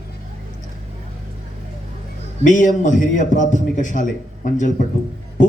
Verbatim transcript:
B M ಹಿರಿಯ ಪ್ರಾಥಮಿಕ ಶಾಲೆ ಮಂಜಲ್ಪಟ್ಟು